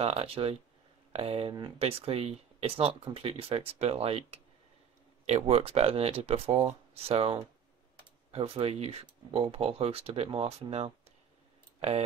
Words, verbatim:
that actually. Um, basically, it's not completely fixed, but like it works better than it did before. So hopefully, you Walpole host a bit more often now. Uh,